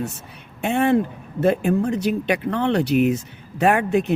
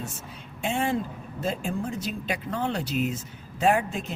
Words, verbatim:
and the emerging technologies that they can